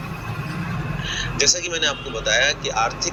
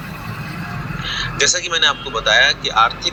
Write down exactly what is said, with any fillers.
जैसा कि मैंने आपको बताया कि आर्थिक